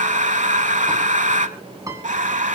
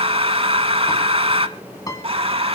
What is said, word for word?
(no speech)